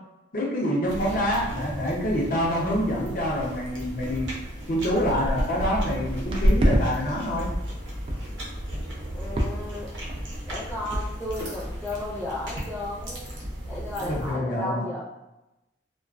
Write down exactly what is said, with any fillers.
biết cái gì trong bóng đá, để cái gì tao tao hướng dẫn cho rồi mày mày ghi chú lại rồi cái đó mày kiếm kiếm đề tài nó thôi. Ừ, để con tôi cần chơi bao giờ hết trơn, để coi là đâu giờ.